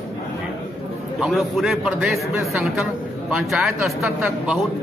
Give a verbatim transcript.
हम लोग पूरे प्रदेश में संगठन पंचायत स्तर तक बहुत